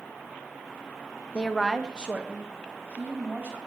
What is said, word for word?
They arrived shortly. Even more shortly.